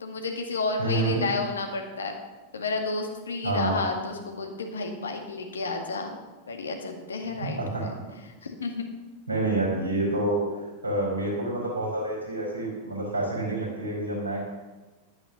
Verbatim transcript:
तो मुझे किसी और पे ही रिलाय हम्म। होना पड़ता है। तो मेरा दोस्त फ्री रहा हाँ। तो उसको बोलती भाई बाइक लेके आ जा, बढ़िया चलते हैं राइड पे। नहीं नहीं यार, ये तो अ, मेरे को भी मतलब बहुत ज़्यादा ये चीज़ ऐसी मतलब फैसिनेटिंग लगती है कि जब मैं